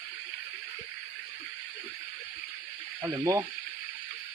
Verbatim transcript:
Alam mo,